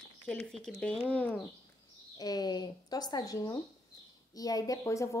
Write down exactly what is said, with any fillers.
que ele fique bem é, tostadinho. E aí depois eu vou